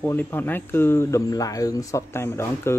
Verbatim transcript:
phone đi phong này cứ đùm lại sọt tay mà đó cứ